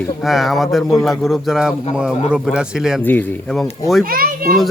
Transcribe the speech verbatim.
হ্যাঁ আমাদের মোল্লা গ্রুপ যারা মুরব্বীরা ছিলেন এবং ওই